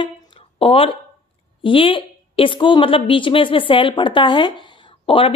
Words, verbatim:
और ये इसको मतलब बीच में इसमें सेल पड़ता है और